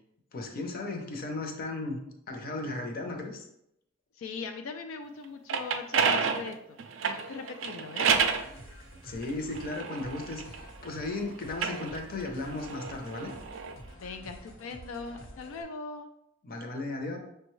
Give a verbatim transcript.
Pues quién sabe, quizá no es tan alejado de la realidad, ¿no crees? Sí, a mí también me gusta mucho charlar sobre esto. Tenemos que repetirlo, ¿eh? Sí, sí, claro, cuando gustes. Pues ahí quedamos en contacto y hablamos más tarde, ¿vale? Venga, estupendo. Hasta luego. Vale, vale, adiós.